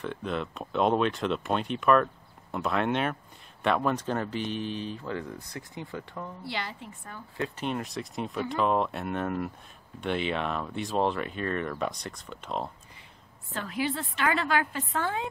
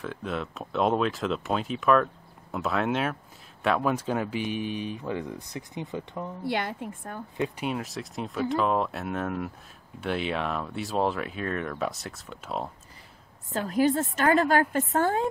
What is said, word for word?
the, the all the way to the pointy part behind there. That one's going to be, what is it, sixteen foot tall? Yeah, I think so. fifteen or sixteen foot mm-hmm. tall, and then the uh, these walls right here are about six foot tall. So here's the start of our facade.